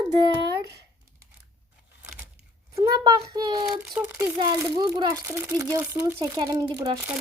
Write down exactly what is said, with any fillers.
Buna bakın, çok güzeldi. Bunu quraşdırıb videosunu çekerim indi quraşdırıb.